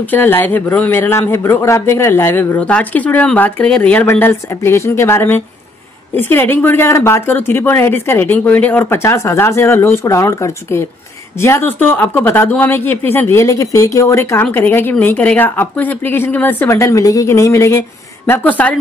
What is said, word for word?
Channel live है bro में मेरा नाम है ब्रो और आप देख रहे हैं लाइव है ब्रो। तो आज की इस वीडियो में हम बात करेंगे रियल बंडल्स एप्लीकेशन के बारे में। इसकी रेटिंग पॉइंट की अगर बात करूं थ्री पॉइंट एट इसका रेटिंग पॉइंट है और पचास हजार से ज्यादा लोग इसको डाउनलोड कर चुके हैं। जी हाँ दोस्तों, आपको बता दूंगा मैं कि एप्लीकेशन रियल है कि फेक है और ये काम करेगा कि नहीं करेगा, आपको इस एप्लीकेशन की मदद से बंडल मिलेगी कि नहीं मिलेगी, मैं आपको सारी